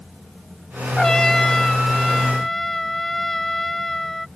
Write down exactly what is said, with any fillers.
(no speech)